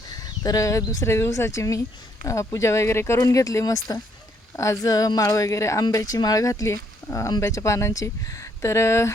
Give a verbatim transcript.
तर दुसऱ्या दिवसाची मी पूजा वगैरे करून घेतली मस्त. आज माळ वगैरे आंब्याची माळ घातली, आंब्याच्या पानांची. तर